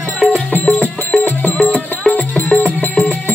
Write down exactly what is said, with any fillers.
(no speech)